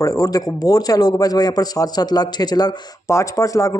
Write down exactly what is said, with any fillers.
पड़े। और देखो बहुत सारे लोगों के पास भाई यहाँ पर सात सात लाख छः छः लाख पाँच पाँच लाख